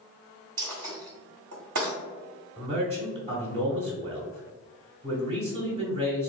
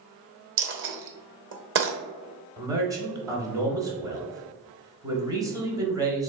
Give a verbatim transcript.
A merchant of enormous wealth, who had recently been raised